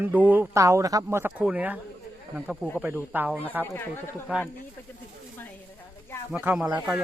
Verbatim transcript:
ดูเตานะครับเมื่อสักครู่นี้นะนางทัพภูก็ไปดูเตานะครับเอฟซีทุกท่านเมื่อเข้ามาแล้วก็